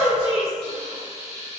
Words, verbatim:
Oh, jeez.